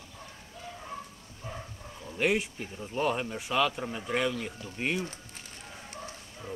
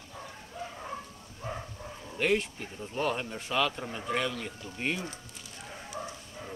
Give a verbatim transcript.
Колись під розлогими шатрами древніх дубів